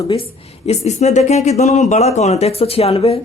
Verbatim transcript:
बीस। इस इसमें देखें कि दोनों में बड़ा कौन है, तो एक सौ छियानवे है।